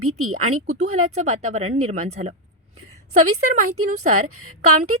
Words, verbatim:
भीती आणि कुतूहलाचं वातावरण निर्माण झालं. सविस्तर माहितीनुसार कामठी